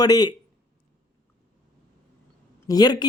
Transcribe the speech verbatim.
படி இயற்கை